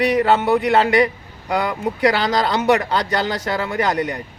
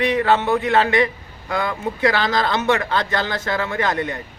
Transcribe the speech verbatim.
रामभाऊजी लांडे मुख्य राहणार अंबड आज जालना शहरामध्ये आलेले आहेत।